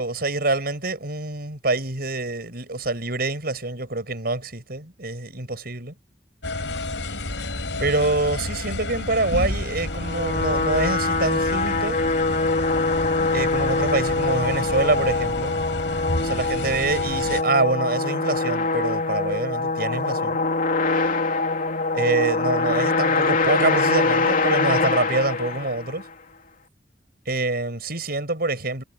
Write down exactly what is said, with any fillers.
O sea, y realmente un país de, o sea, libre de inflación yo creo que no existe, es imposible. Pero sí siento que en Paraguay eh, como no, no es así tan súbito eh, como en otros países como Venezuela, por ejemplo. O sea, la gente ve y dice, ah, bueno, eso es inflación, pero Paraguay obviamente tiene inflación. Eh, no, no es tampoco poca precisamente, pero no es tan rápida tampoco como otros. Eh, sí siento, por ejemplo,